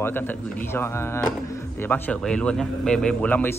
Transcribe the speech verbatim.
Gói cẩn thận gửi đi cho để bác trở về luôn nhé. B B bốn năm